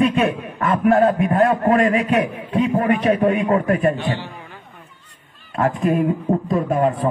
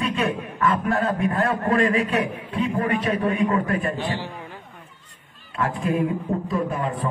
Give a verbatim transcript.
ব্যক্তিকে আপনারা বিধায়ক করে রেখে কি পরিচয় তৈরি করতে চাইছেন? আজকে উত্তর দেওয়ার